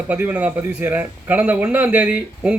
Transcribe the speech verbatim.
பதிவை நான் பதிவு செய்கிறேன். கடந்த ஒன்றாம் தேதி உங்கள்